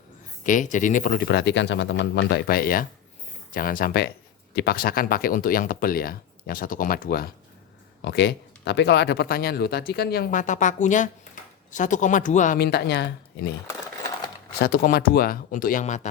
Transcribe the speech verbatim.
Oke, jadi ini perlu diperhatikan sama teman-teman baik-baik ya. Jangan sampai dipaksakan pakai untuk yang tebal ya, yang satu koma dua. Oke, tapi kalau ada pertanyaan, loh tadi kan yang mata pakunya satu koma dua mintanya. Ini satu koma dua untuk yang mata.